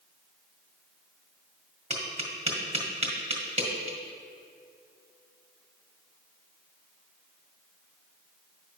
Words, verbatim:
(no speech)